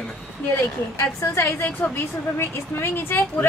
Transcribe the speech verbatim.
ये देखिए XL size है एक सौ बीस रूपए में। इसमें भी नीचे पूरा